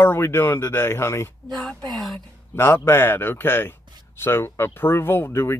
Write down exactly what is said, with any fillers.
How are we doing today, honey? Not bad. Not bad, okay. So approval, do we